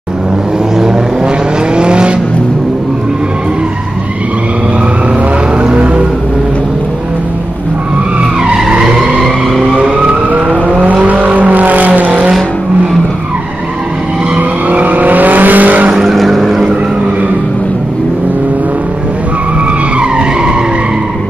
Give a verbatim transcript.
(no speech)